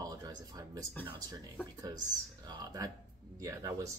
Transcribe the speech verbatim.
apologize if I mispronounced your name, because uh, that, yeah, that was